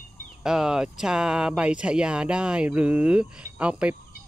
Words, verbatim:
เอ่อชาใบชายาได้หรือเอาไป